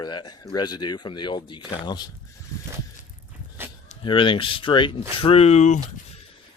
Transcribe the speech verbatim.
that residue from the old decals. Everything's straight and true.